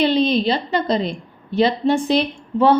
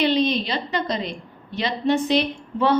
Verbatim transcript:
के लिए यत्न करें। यत्न से वह